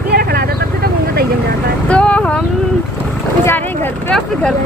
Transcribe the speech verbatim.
रखा था तब से तो घूमने तक जम जाता है। तो हम जा रहे हैं घर पे, और फिर घर